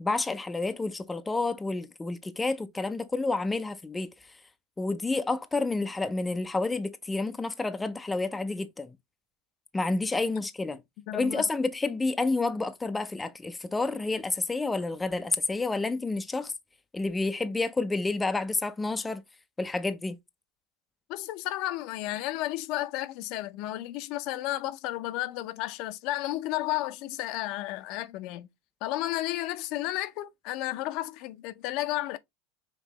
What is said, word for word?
بعشق الحلويات والشوكولاتات وال- والكيكات والكلام ده كله واعملها في البيت. ودي اكتر من الحل... من الحوادق بكتير، ممكن افطر اتغدى حلويات عادي جدا، ما عنديش اي مشكله. طب انتي فاهمة. اصلا بتحبي انهي وجبه اكتر بقى في الاكل؟ الفطار هي الاساسيه ولا الغدا الاساسيه، ولا انتي من الشخص اللي بيحب ياكل بالليل بقى بعد الساعه اتناشر والحاجات دي؟ بصي بصراحة م- يعني أنا ماليش وقت أكل ثابت، ما أقولكيش مثلا إن أنا بفطر وبتغدى وبتعشى بس، لا أنا ممكن أربعة وعشرين ساعة آكل يعني. طالما أنا ليا نفسي إن أنا آكل، أنا هروح أفتح التلاجة وأعمل أكل.